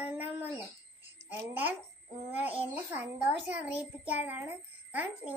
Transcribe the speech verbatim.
കാണാൻ വന്നത്. എൻ്റെ എന്നെ സന്തോഷം അറിയിപ്പിക്കാനാണ് ഞാൻ